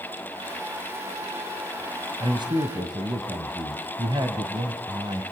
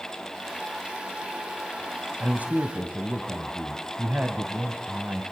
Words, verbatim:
I was fearful to look at you. You had but one eye